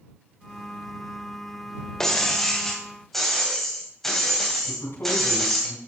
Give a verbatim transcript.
Por favor.